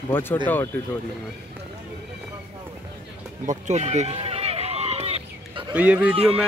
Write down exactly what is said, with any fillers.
बहुत छोटा ऑडिटोरियम है बच्चों देख। तो ये वीडियो में